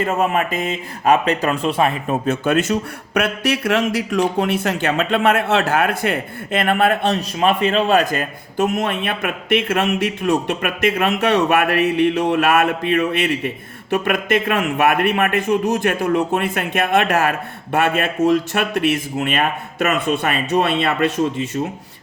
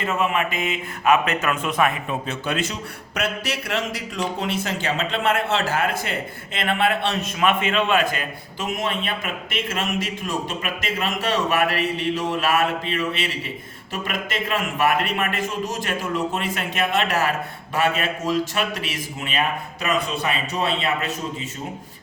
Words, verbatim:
મેળવવા માટે આપણે ત્રણસો સાહીઠનો ઉપયોગ કરીશું. પ્રત્યેક રંગ દીઠ લોકોની સંખ્યા મતલબ મારે અઢાર છે એના મારે અંશમાં ફેરવવા છે તો હું અહીંયા પ્રત્યેક રંગ દીઠ લોક તો પ્રત્યેક રંગ કયો વાદળી લીલો લાલ પીળો એ રીતે તો પ્રત્યેક રંગ વાદળી માટે શોધવું છે તો લોકોની સંખ્યા અઢાર ભાગ્યા કુલ છત્રીસ ગુણ્યા ત્રણસો સાહીઠ જો અહીંયા આપણે શોધીશું